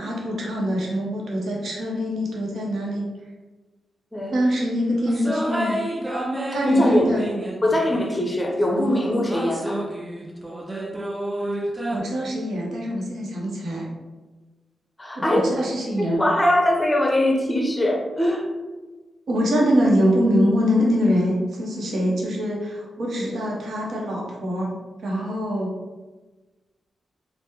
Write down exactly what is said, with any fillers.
大合唱的什么《我躲在车里，你躲在哪里》。对。当时那个电视剧，它是叫什么？对。我再给你个提示，有部名目谁演的？我知道谁演，但是我现在想不起来。哎，我知道是谁演的。我还要再给我给你提示。我知道那个有部名目，那个那个人是是谁，就是我只知道他的老婆，然后